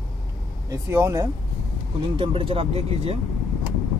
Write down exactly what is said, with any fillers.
AC on है, cooling temperature आप देख लीजिए।